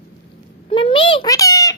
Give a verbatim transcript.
mummy